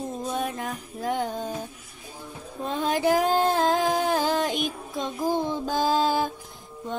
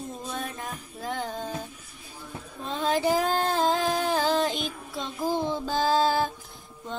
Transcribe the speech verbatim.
ونحلا وحدائق غلبا